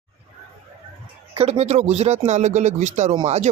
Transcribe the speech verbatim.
ખેડૂત મિત્રો, ગુજરાતના અલગ અલગ વિસ્તારોમાં આજે